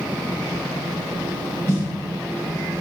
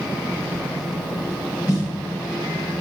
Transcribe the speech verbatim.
(no speech)